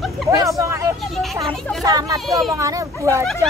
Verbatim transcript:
Kayak omongan eh sama sama tuh omongannya gua aja.